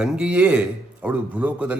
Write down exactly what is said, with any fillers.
ತಂಗಿಯೇ ಅವಳು ಭೂಲೋಕದಲ್ಲಿ